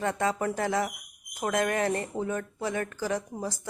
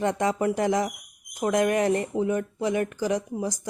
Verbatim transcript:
तर आता आपण त्याला थोड्या वेळाने उलट पलट करत मस्त